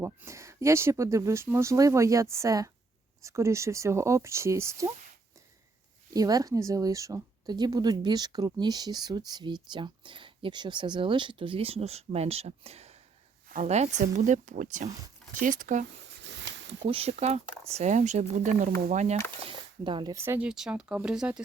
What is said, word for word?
Я ще подивлюсь, можливо, я це, скоріше всього, обчистю і верхні залишу. Тоді будуть більш крупніші суцвіття. Якщо все залишить, то, звісно ж, менше. Але це буде потім. Чистка кущика, це вже буде нормування далі. Все, дівчатка, обрізайте